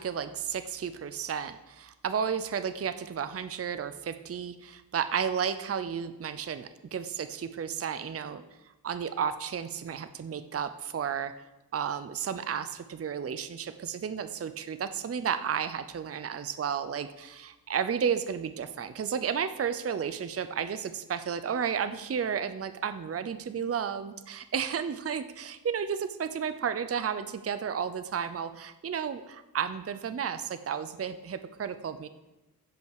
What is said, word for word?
give like sixty percent. I've always heard like you have to give one hundred or fifty, but I like how you mentioned give sixty percent, you know, on the off chance you might have to make up for um, some aspect of your relationship, because I think that's so true. That's something that I had to learn as well. Like every day is going to be different, because like in my first relationship I just expected like, all right, I'm here and like I'm ready to be loved, and like, you know, just expecting my partner to have it together all the time while, you know, I'm a bit of a mess. Like that was a bit hypocritical of me.